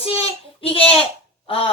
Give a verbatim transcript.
이게 어